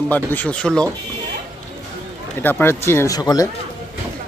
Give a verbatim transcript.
Number দুশো ষোলো, এটা আপনারা চিনেন সকলে।